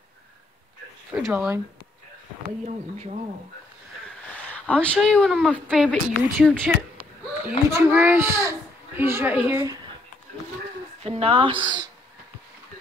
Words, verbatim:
For drawing. But you don't draw. I'll show you one of my favorite YouTube ch YouTubers. He's right here. Finas.